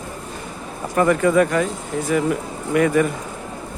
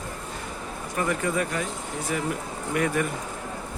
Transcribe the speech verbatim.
আপনাদেরকেও দেখাই এই যে মেয়েদের